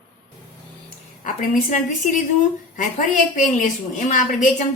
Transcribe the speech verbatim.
આપણે મિશ્રણ પીસી લીધું. હવે ફરી એક પેન લેશું. એમાં આપણે બે ચમચી